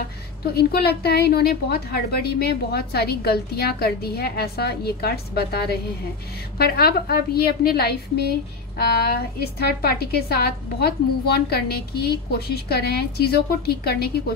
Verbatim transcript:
तो इनको लगता है इन्होंने बहुत हड़बड़ी में बहुत सारी गलतियां कर दी है, ऐसा ये कार्ड्स बता रहे हैं। पर अब अब ये अपने लाइफ में आ, इस थर्ड पार्टी के साथ बहुत मूव ऑन करने की कोशिश कर रहे हैं, चीज़ों को ठीक करने की कोशिश